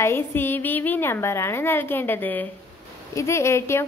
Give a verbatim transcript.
ആയി C V V നമ്പറാണ് നൽകേണ്ടത്. ഇത് എ ടി എം